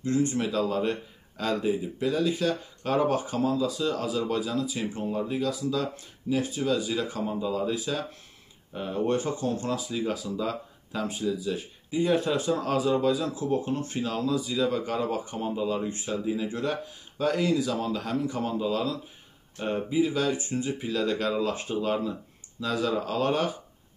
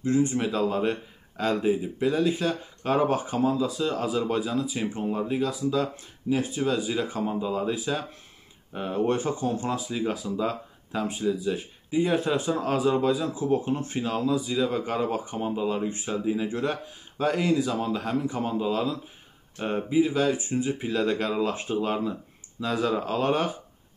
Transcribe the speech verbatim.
bürünc medalları əldə edib. Beləliklə, Qarabağ komandası Azərbaycanın Çempionlar Liqasında, Neftçi və Zirə komandaları isə UEFA Konferans Liqasında təmsil edəcək. Digər tərəfdən Azərbaycan Kubokunun finalına Zirə və Qarabağ komandaları yüksəldiyinə görə və eyni zamanda həmin komandaların bir və üçüncü pillədə qərarlaşdıqlarını nəzərə alaraq